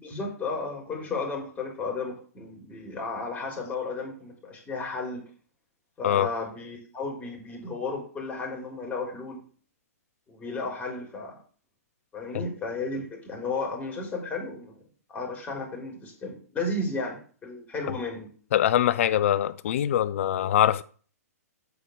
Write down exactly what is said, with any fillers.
بالضبط آه، آه، كل شوية قضية مختلفة، قضية مخ بي على حسب بقى والقضية ممكن ما تبقاش ليها حل، آه. فبيحاولوا بي بيدوّروا بكل حاجة إن هم يلاقوا حلول، وبيلاقوا حل ف فاهمني؟ فهي دي الفكرة، يعني هو هو مسلسل حلو أرشّح لك إن أنت تستمع، لذيذ يعني في الحلو منه. طب أهم حاجة بقى، طويل والّا هاعرف